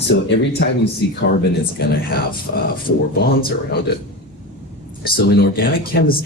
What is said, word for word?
So every time you see carbon, it's going to have uh, four bonds around it. So in organic chemistry,